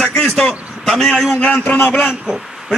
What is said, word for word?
Cristo, también hay un gran trono blanco.